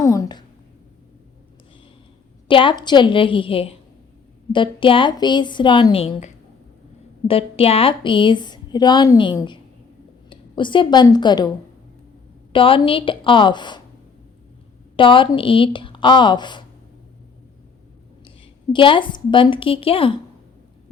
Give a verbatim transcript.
Sound. Tap चल रही है. The tap is running. The tap is running. उसे बंद करो. Turn it of. Turn it of. Gas बंद की क्या?